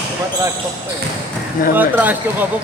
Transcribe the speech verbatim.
Matras ko pa eh. Matras ko pa po.